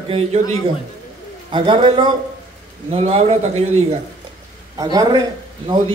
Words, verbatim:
que yo diga. Agárrelo, no lo abra hasta que yo diga. Agarre, no diga.